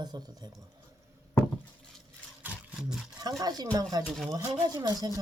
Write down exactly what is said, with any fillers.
써도 되고. 한 가지만 가지고 한 가지만 생각